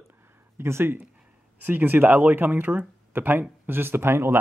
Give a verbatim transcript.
You can see, see you can see the alloy coming through. The paint, it's just the paint or the